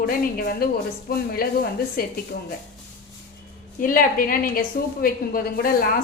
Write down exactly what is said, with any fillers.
கூட நீங்கள் வந்து ஒரு ஸ்பூன் மிளகு வந்து சேர்த்திக்கோங்க. இல்லை அப்படின்னா நீங்கள் சூப் வைக்கும்போதும் கூட லாஸ்ட்